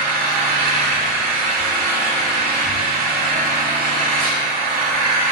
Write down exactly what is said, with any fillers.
(no speech)